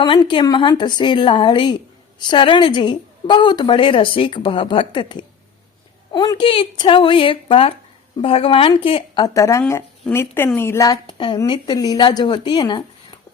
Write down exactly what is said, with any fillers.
पवन के महंत श्री लाड़ी शरण जी बहुत बड़े रसिक भक्त थे। उनकी इच्छा हुई एक बार भगवान के अतरंग नित्य लीला नित्य लीला जो होती है ना,